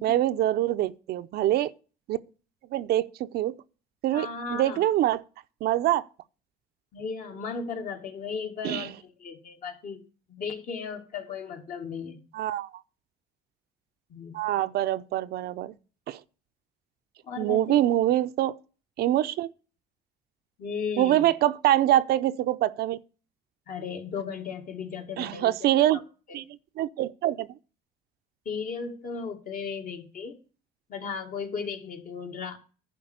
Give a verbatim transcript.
मैं भी ज़रूर देखती हूँ, भले मैं देख चुकी हूँ, फिर भी हाँ। देखने में म मज़ा आता है। वही ना, मन कर जाता है कि भाई एक बार और देख लेते हैं, बाकी देखे हैं उसका कोई मतलब नहीं है। हाँ, हम्म। हाँ, बराबर, बराबर। और वैसे मूवी मूवीज़ तो इमोशनल मूवी हम्म में कब टाइम जाता है किसी को पता भी अरे दो घंटे ऐसे बीत जाते हैं, पता ही और नहीं चलता सीरियल कब गए। सीरियल देखते हो क्या तुम? सीरियल्स तो मैं उतने नहीं देखती, बट हाँ कोई कोई देख लेती हूँ। ड्रा